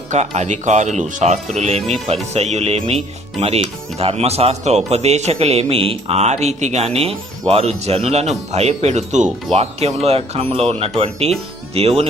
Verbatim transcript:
యొక్క అధికారులు, శాస్త్రులేమి, పరిసయ్యులేమి, మరి ధర్మశాస్త్ర ఉపదేశకులేమి ఆ రీతిగానే వారు జనులను భయపెడుతూ వాక్యంలో లేఖనంలో ఉన్నటువంటి దేవుని